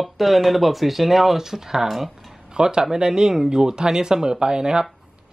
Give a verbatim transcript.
คอปเตอร์ในระบบสี่ Channel ชุดหางเขาจะไม่ได้นิ่งอยู่ท่านี้เสมอไปนะครับ